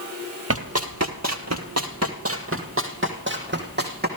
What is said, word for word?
(no speech)